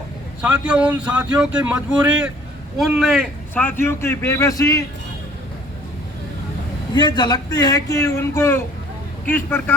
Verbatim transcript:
साथियों, उन साथियों की मजबूरी, उन साथियों की बेबसी ये झलकती है कि उनको किस प्रकार